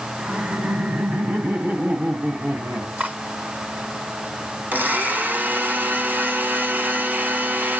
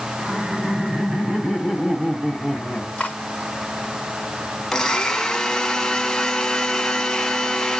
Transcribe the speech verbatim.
(no speech)